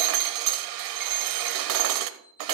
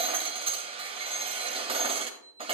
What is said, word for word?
(no speech)